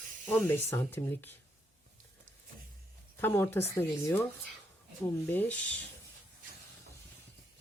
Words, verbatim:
on beş santimlik. Tam ortasına geliyor. on beş